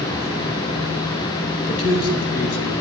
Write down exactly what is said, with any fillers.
twos and threes.